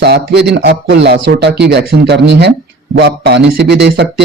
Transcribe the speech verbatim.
सातवें दिन आपको लासोटा की वैक्सीन करनी है। वो आप पानी से भी दे सकते